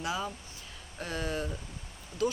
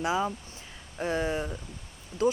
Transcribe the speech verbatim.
на